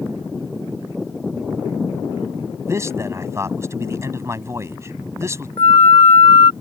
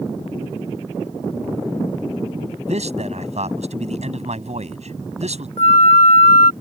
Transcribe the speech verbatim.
This, then, I thought, was to be the end of my voyage. This was...